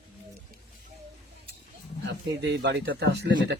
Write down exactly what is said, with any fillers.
আপনি যে এই বাড়িটাতে আসলেন এটা